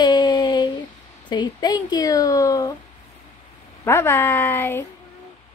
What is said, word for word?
Say thank you. Bye-bye.